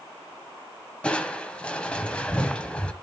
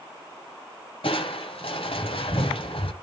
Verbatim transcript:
(no speech)